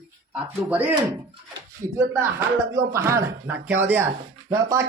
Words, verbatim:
આટલું ભરીને કીધું એટલે હાલ લગ્યો પહાડ નાખ્યા દે